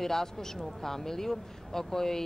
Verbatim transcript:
Raskošnu kamiliju o kojoj